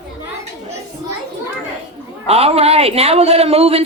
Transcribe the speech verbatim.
All right, now we're going to move into